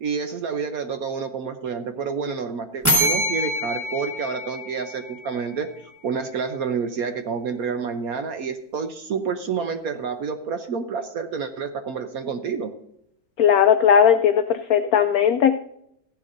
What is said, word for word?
Y esa es la vida que le toca a uno como estudiante. Pero bueno, Norma, te tengo que dejar porque ahora tengo que hacer justamente unas clases de la universidad que tengo que entregar mañana y estoy súper, sumamente rápido, pero ha sido un placer tener esta conversación contigo. Claro, claro, entiendo perfectamente.